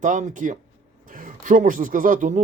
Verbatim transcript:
танки. Що можна сказати? Ну,